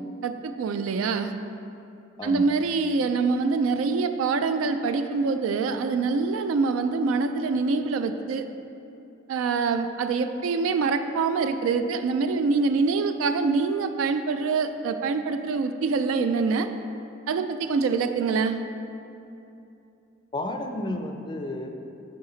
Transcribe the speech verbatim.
கத்துக்குவோம் இல்லையா? அந்த ஆமா. மாரி நம்ம வந்து நெறைய பாடங்கள் படிக்கும்போது, அது நல்லா நம்ம வந்து மனதுல நினைவுல வச்சு, அ அத எப்பயுமே மறக்காம இருக்கிறதுக்கு, அந்த மாரி நீங்க நினைவுக்காக நீங்க பயன்படுற அ பயன்படுத்துற உத்திகள்லாம் என்னென்ன? அத பத்தி கொஞ்சம் விளக்குங்களேன். பாடங்கள் வந்து